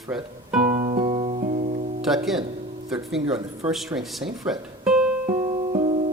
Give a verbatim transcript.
fret, tuck in, third finger on the first string, same fret.